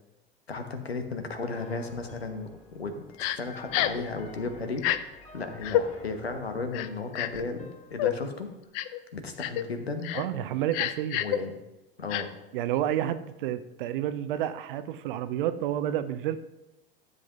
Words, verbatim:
حتى إمكانية إنك تحولها غاز مثلا وتشتغل حتى عليها أو تجيب حديد. لا، هي هي فعلا عربية من الواقع اللي هي اللي أنا شفته بتستحمل جدا. اه هي حماله نفسيه. و اه يعني هو اي حد ت- تقريبا بدأ حياته في العربيات فهو بدأ بالفيرب.